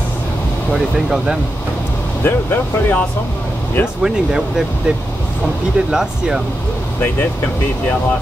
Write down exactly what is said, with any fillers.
What do you think of them? They're, they're pretty awesome. Yeah. Who's winning? They, they, they competed last year. They did compete, yeah, last